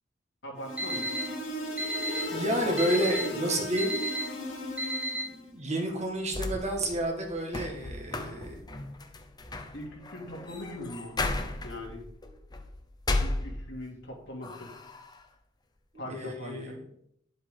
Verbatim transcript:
Yani böyle nasıl diyeyim? Yeni konu işlemeden ziyade böyle e, İlk üçün toplamı gibi mi? Yani ilk üçünün toplaması. Parça parça. e,